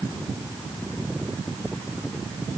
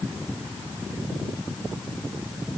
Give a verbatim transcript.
(no speech)